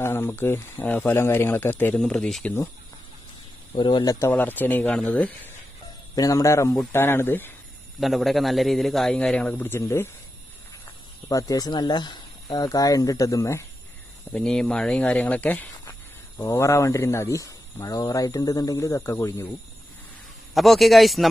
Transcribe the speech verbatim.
നമുക്ക് ഫലം കാര്യങ്ങളൊക്കെ തരുന്നു പ്രതീക്ഷിക്കുന്നു. ഒരു കൊല്ലത്തെ വളർച്ചയാണ് ഈ കാണുന്നത്. പിന്നെ നമ്മുടെ റംബുട്ടാനാണിത്. ഇതുണ്ട്, ഇവിടെയൊക്കെ നല്ല രീതിയിൽ കായും കാര്യങ്ങളൊക്കെ പിടിച്ചിട്ടുണ്ട്. അപ്പോൾ അത്യാവശ്യം നല്ല കായ ഉണ്ട് ഇട്ടതുമ്മേ. പിന്നെ ഈ മഴയും കാര്യങ്ങളൊക്കെ ഓവറാവേണ്ടിരുന്നാൽ മതി. മഴ ഓവറായിട്ടുണ്ടെന്നുണ്ടെങ്കിൽ ഇതൊക്കെ കൊഴിഞ്ഞു പോകും. അപ്പോൾ ഓക്കെ ഗൈസ്.